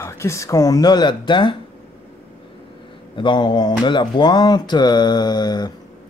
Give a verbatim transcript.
Qu'est-ce qu'on a là-dedans? Bon, on a la boîte. Euh,